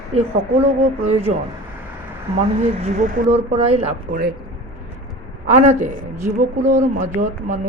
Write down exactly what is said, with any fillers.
এই সকলোবোৰ প্ৰয়োজন মানুহে জীৱকুলৰ পৰাই লাভ কৰে। আনহাতে জীৱকুলৰ মাজত মানুহ